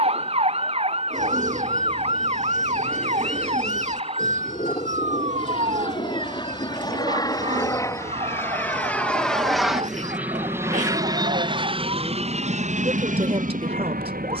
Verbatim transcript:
Looking to him to be helped, the